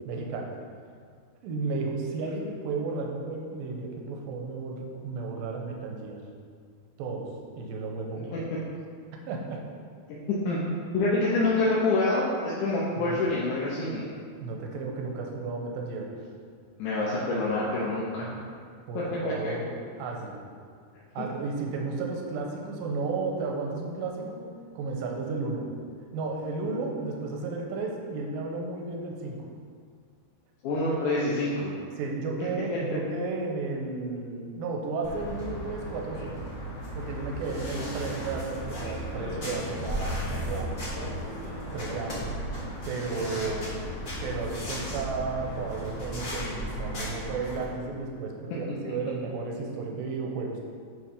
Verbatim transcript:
mexicana. Me dijo, si alguien puede borrar, me diría que por favor me, borr me borraran Metal Gear. Todos. Y yo lo vuelvo a jugar. Fíjate que este nunca lo he jugado. Es como Warfare, no recién. No te creo que nunca has jugado Metal Gear. Me vas a perdonar, pero nunca. Por favor, hazlo. Ah, y si te gustan los clásicos o no, te aguantas un clásico, comenzar desde el uno. No, el uno, después hacer el tres y él me habló muy bien del cinco. uno, tres y cinco. Sí, yo quedé en el... No, tú haces el tres, cuatro, cinco. Porque yo me quedé en el tres, pero pero está todavía no fue el año después porque ha sido de las mejores historias de videojuegos.